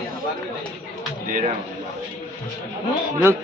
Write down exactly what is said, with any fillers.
दे रहा हूँ।